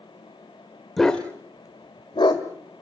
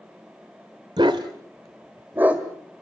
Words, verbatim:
(no speech)